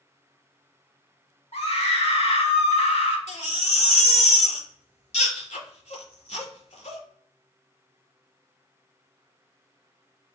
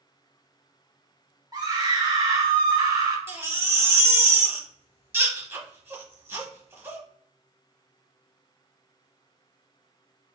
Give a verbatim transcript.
(no speech)